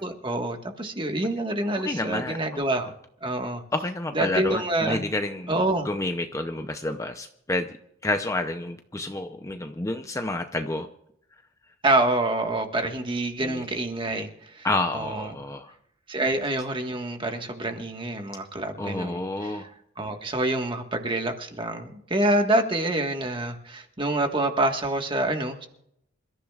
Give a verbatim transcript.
Oo, tapos yu yun lang rin halos, Okey ah, naman, ginagawa ko, oo. oo. Okey naman Dati pala nung, roon, ah mahilig ka ring oo. gumimik o lumabas-labas, puwede kaso nga lang yung gusto mo uminom dun sa mga tago. Ah, oo, oo, para hindi gano'n Ye kaingay, ah, oo. oo. Kasi ay ayoko rin yung parang sobrang ingay, eh, mga club gano'n. Oo. Oo, gusto ko yung makapag-relax lang. Kaya dati ayun, ah, nung, ah, pumapasok ako sa ano